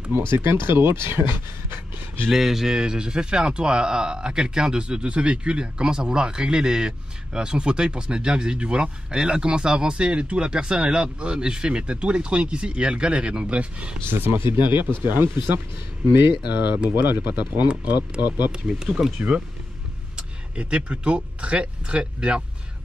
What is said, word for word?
Bon, c'est quand même très drôle parce que j'ai fait faire un tour à, à, à quelqu'un de, de, de ce véhicule. Elle commence à vouloir régler les, euh, son fauteuil pour se mettre bien vis-à-vis du volant. Elle est là, elle commence à avancer, elle est tout, la personne elle est là, euh, mais je fais mais t'as tout électronique ici et elle galérait. Donc bref, ça m'a fait bien rire parce que rien de plus simple. Mais euh, bon voilà, je vais pas t'apprendre. Hop, hop, hop, tu met tout comme tu veux. Et t'es plutôt très très bien.